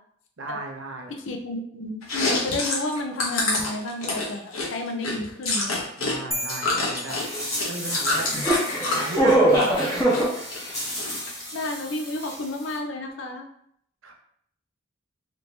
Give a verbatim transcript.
ได้ได้พี่เจคงจะได้รู้ว่ามันทำงานยังไงบ้างใช้มันได้ดีขึ้นได้ได้ได้ได้ได้แล้วพี่วิวขอบคุณมากๆเลยนะคะ